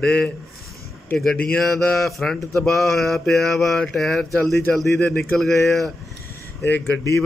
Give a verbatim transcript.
कि गड्डियां दा फ्रंट तबाह होया पिया वा, टायर चलदी चलदी दे निकल गए आ। ये गड्डी